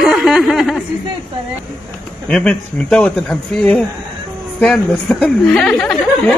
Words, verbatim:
Mehmet, minta wa tanham fiye. Stand, stand.